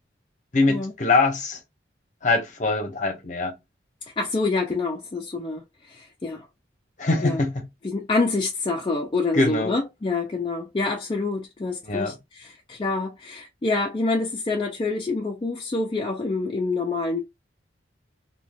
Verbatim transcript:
Wie mit Mhm. Glas halb voll und halb leer. Ach so, ja, genau. Das ist so 'ne ja, ja, wie 'n Ansichtssache oder so, Genau. ne? Ja, genau. Ja, absolut, du hast Ja. recht. Klar. Ja, ich meine, das ist ja natürlich im Beruf so wie auch im im normalen